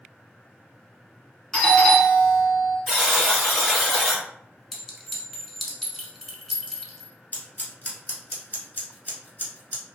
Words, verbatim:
(no speech)